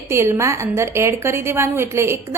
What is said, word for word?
તેલમાં અંદર એડ કરી દેવાનું એટલે એકદમ